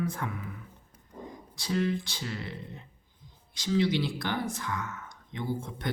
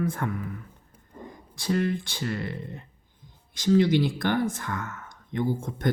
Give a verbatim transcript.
삼, 칠, 칠, 십육이니까 사. 요거 곱해